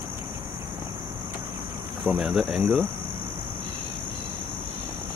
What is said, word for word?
from another angle.